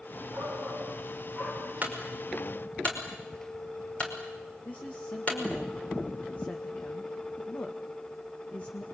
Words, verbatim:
"This is simple enough," said the Count. "Look, is